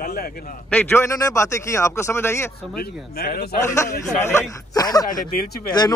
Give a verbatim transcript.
नहीं जो इन्होंने बातें की आपको समझ आई है? समझ गया।